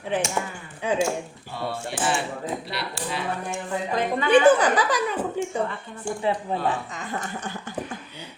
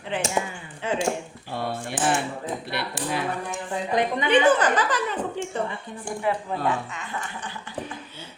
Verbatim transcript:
Red. Ah, red. Oh, yan. Kompleto na. Kompleto na. Dito nga, paano ang kompleto? Si Pep wala.